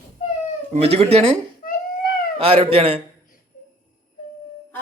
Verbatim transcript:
ഉമ്മച്ചി കുട്ടിയാണ്? ആരെ കുട്ടിയാണ്?